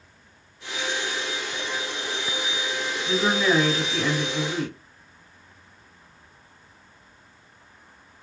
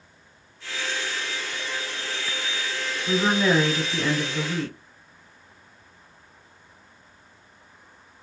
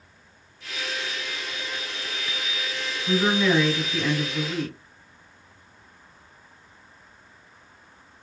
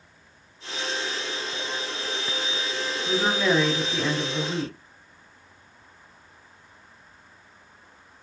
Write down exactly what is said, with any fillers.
We were married at the end of the week.